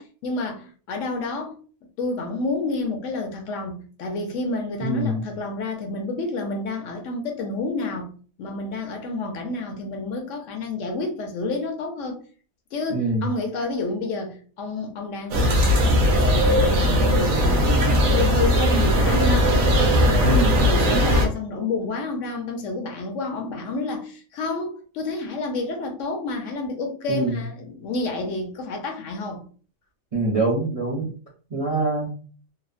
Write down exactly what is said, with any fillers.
Nhưng mà ở đâu đó tôi vẫn muốn nghe một cái lời thật lòng. Tại vì khi mà người ta nói là thật lòng ra thì mình mới biết là mình đang ở trong cái tình huống nào, mà mình đang ở trong hoàn cảnh nào thì mình mới có khả năng giải quyết và xử lý nó tốt hơn. Chứ ừ. ông nghĩ coi, ví dụ như bây giờ ông ông đang xong rồi ông buồn quá, ông ra ông tâm sự của bạn của ông, ông bạn ông nói là không, tôi thấy Hải làm việc rất là tốt mà, Hải làm việc ok ừ. mà. Như vậy thì có phải tác hại không? Ừ, đúng đúng. Nó